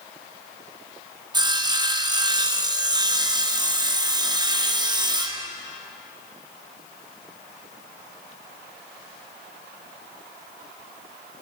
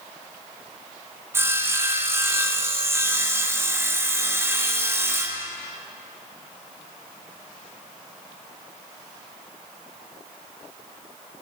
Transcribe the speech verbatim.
(no speech)